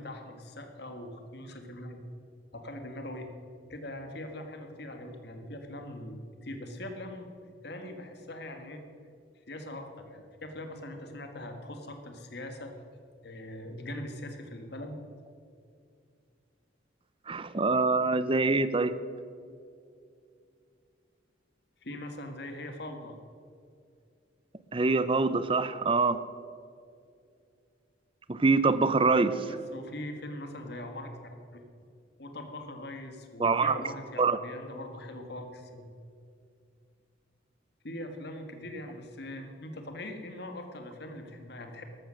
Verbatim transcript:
تحت السقا ويوسف امام او خالد النبوي كده. في افلام حلوه كتير عجبتني يعني، في افلام كتير، بس في افلام تاني بحسها يعني ايه سياسه اكتر. يعني في افلام مثلا انت سمعتها تخص اكتر السياسه، آه، الجانب السياسي في البلد. آه زي ايه طيب؟ في مثلا زي هي فوضى. هي فوضى صح اه. وفي طباخ الريس. بس وفي فيلم مثلا زي عمارة يعقوبيان وطباخ الريس، وفي وعمارة عمارة السفارة. يعقوبيان ده برضه حلو خالص. في افلام كتير يعني. بس آه، انت طب ايه ايه نوع اكتر الافلام اللي بتحبها يعني بتحب